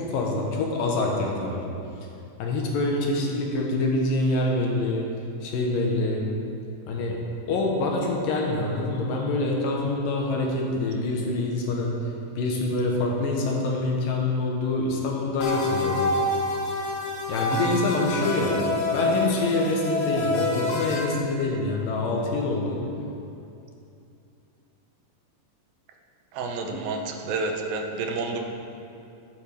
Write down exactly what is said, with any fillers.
Çok fazla, çok az alternatif var. Hani hiç böyle bir çeşitlilik yok, gidebileceğin yer belli, şey belli. Hani o bana çok gelmiyor, anladın mı? Ben böyle etrafımda hareketli, bir sürü insanın, bir sürü böyle farklı insan tanıma imkânının olduğu İstanbul'u daha çok seviyorum. Yani bir de insan alışıyor ya. Ben henüz şey evresinde değilim, okuma evresinde değilim yani. Daha altı yıl oldu. Anladım, mantıklı. Evet, ben, benim on dokuz